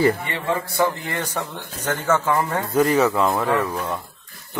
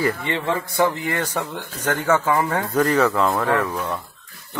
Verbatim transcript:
ये वर्क सब ये सब जरी का काम है। जरी का काम, अरे वाह।